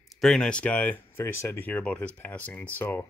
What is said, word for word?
very nice guy. Very sad to hear about his passing. So